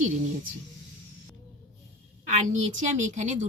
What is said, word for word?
চিড়ে নিয়েছি। আর নিয়েছি আমি এখানে দু